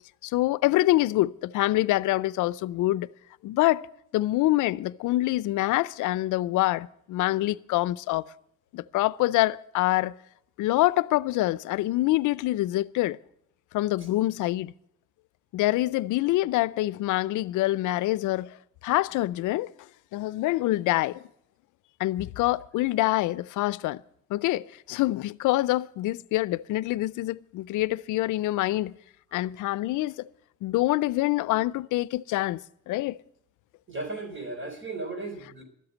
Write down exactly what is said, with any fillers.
So everything is good, the family background is also good, but the moment the kundli is matched and the word mangli comes off, the proposal are lot of proposals are immediately rejected from the groom side. There is a belief that if mangli girl marries her past husband, the husband will die, and because will die the first one. Okay, so because of this fear, definitely this is a create a fear in your mind, and families don't even want to take a chance, right? Definitely, yeah. Actually, nowadays